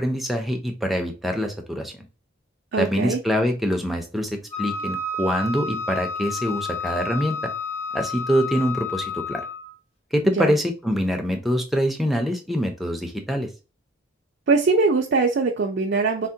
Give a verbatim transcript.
aprendizaje y para evitar la saturación. También es Okey. clave que los maestros expliquen cuándo y para qué se usa cada herramienta. Así todo tiene un propósito claro. ¿Qué te Ya. parece combinar métodos tradicionales y métodos digitales? Pues sí me gusta eso de combinar ambos